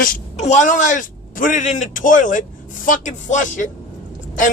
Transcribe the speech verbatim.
Just, why don't I just put it in the toilet, fucking flush it,